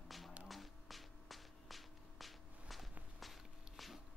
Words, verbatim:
on my own.